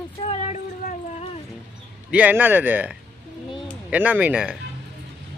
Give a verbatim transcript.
தியா என்னது அது? என்ன மீன்?